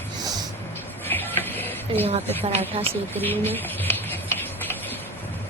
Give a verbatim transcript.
यहाँ पे पराठा सेक रही हूँ मैं।